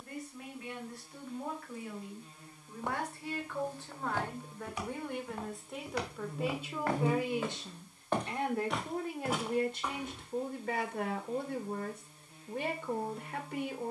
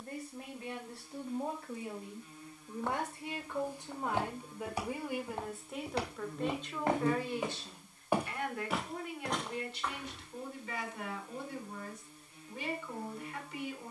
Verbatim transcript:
this may be understood more clearly, we must here call to mind that we live in a state of perpetual variation, and according as we are changed for the better or the worse, we are called happy or